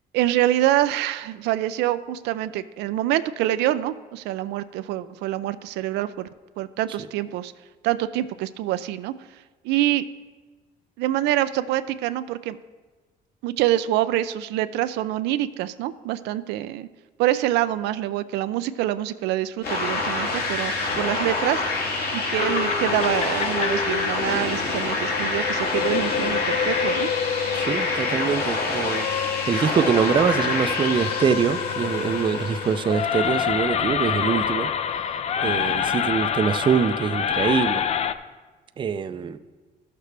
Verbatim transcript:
En realidad falleció justamente en el momento que le dio, ¿no? O sea, la muerte fue, fue la muerte cerebral por, por tantos sí. tiempos, tanto tiempo que estuvo así, ¿no? Y de manera hasta poética, ¿no? Porque mucha de su obra y sus letras son oníricas, ¿no? Bastante, por ese lado más le voy, que la música, la música la disfruto evidentemente, pero por las letras, y que él quedaba una vez de una análisis también que escribió, que se quedó en un sueño perfecto, ¿no? Sí, totalmente. El disco que nombraba se llama Sueño Estéreo, es uno de los discos de Soda Stereo, si no me equivoco, es el último. Eh, sí tiene el tema Zoom, que es increíble. Eh,